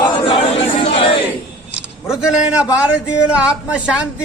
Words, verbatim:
మృతులైన భారతీయుల ఆత్మశాంతి